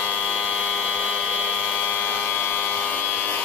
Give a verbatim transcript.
(no speech)